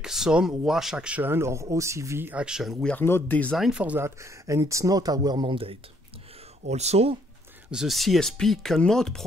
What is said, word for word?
some wash action or O C V action. We are not designed for that, and it's not our mandate. Also, the C S P cannot